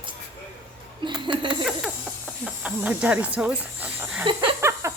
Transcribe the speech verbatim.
My daddy toes.